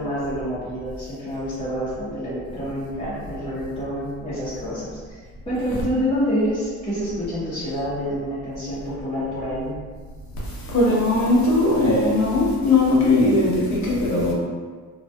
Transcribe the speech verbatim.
Más de la siempre me ha gustado bastante la electrónica, el reggaetón, esas cosas. Cuéntame, ¿tú de dónde eres? ¿Qué se escucha en tu ciudad? ¿Hay alguna canción popular por ahí? Por el momento, eh, no, no, no que me identifique, pero